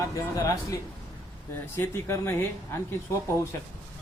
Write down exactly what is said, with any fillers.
माध्यमं जर असली शेती करणं हे आणखी सोपं होऊ शकतं.